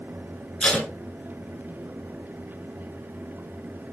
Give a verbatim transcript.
(no speech)